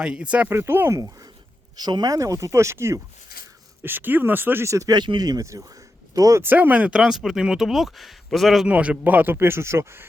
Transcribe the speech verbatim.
А і це при тому, що в мене отут шків. Шків на сто шістдесят п'ять міліметрів. То це в мене транспортний мотоблок, бо зараз ну, багато пишуть, що